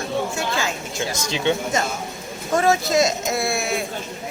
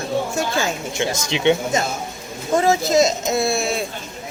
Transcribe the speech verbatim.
Це чайничок. Скільки? Так. Коротше, е,